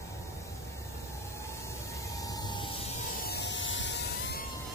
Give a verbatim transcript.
(no speech)